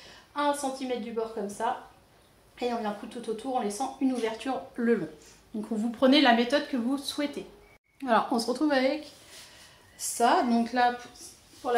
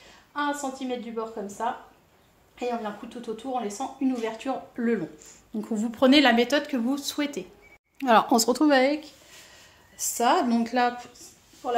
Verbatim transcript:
à un centimètre du bord comme ça. Et on vient coudre tout autour en laissant une ouverture le long. Donc vous prenez la méthode que vous souhaitez. Alors on se retrouve avec ça. Donc là, pour la